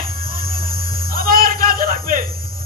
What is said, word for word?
আবার কাজে লাগবে।